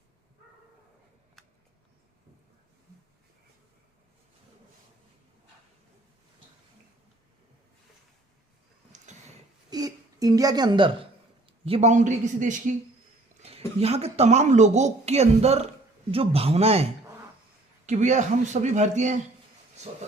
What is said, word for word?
India के अंदर ये बाउंड्री किसी देश की, यहाँ के तमाम लोगों के अंदर जो भावना है कि भैया हम सभी भारतीय हैं,